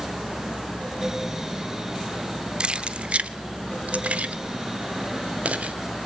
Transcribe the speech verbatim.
(no speech)